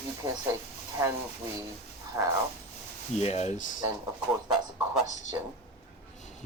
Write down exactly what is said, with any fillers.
you can say, can we have? Yes. Then, of course, that's a question.